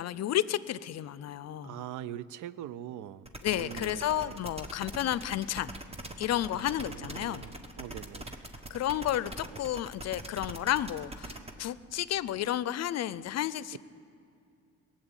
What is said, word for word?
아마 요리책들이 되게 많아요. 아, 요리책으로. 네, 그래서 뭐 간편한 반찬 이런 거 하는 거 있잖아요. 어, 네네. 그런 걸로 조금 이제 그런 거랑 뭐 국찌개 뭐 이런 거 하는 이제 한식집